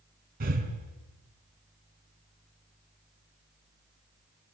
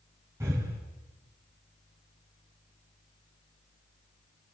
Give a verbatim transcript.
(no speech)